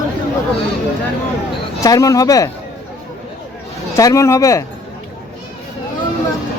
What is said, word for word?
চার মণ হবে, চার মণ হবে।